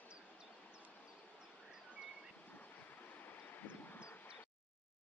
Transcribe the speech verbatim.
(no speech)